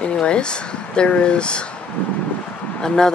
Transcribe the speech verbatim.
Anyways, there is another